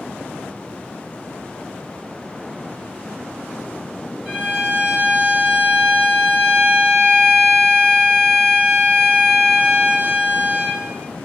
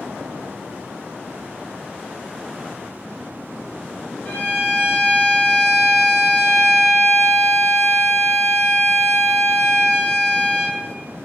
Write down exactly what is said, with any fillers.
(no speech)